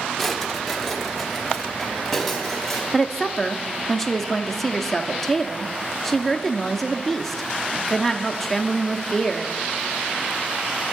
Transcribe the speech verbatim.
But at supper, when she was going to seat herself at table, she heard the noise of the beast, and could not help trembling with fear.